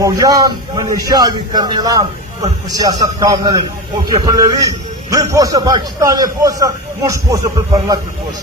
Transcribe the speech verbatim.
Я винищаю від корням сиyasetkarların, o kepeleri, bir posta Pakistan'e posta, muş posta preparlar bir posta.